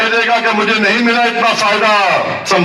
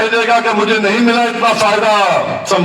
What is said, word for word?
देगा कि मुझे नहीं मिला इतना फायदा।